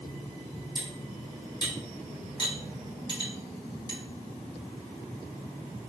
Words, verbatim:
(no speech)